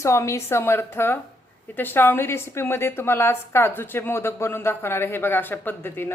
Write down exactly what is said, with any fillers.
स्वामी समर्थ। इथे श्रावणी रेसिपीमध्ये तुम्हाला आज काजूचे मोदक बनवून दाखवणार आहे। हे बघा अशा पद्धतीने